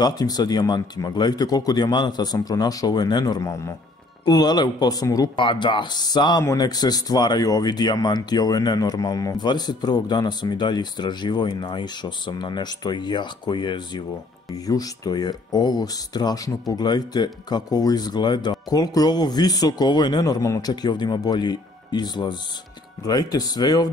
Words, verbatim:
Zatim sa dijamantima. Gledajte koliko dijamanata sam pronašao, ovo je nenormalno. Lele, upao sam u rupu. Pa da, samo nek se stvaraju ovi dijamanti, ovo je nenormalno. dvadeset prvog dana sam i dalje istraživao i naišao sam na nešto jako jezivo. Ju, što je ovo strašno, pogledajte kako ovo izgleda. Koliko je ovo visoko, ovo je nenormalno. Čekaj, ovdje ima bolji izlaz. Gledajte, sve ovdje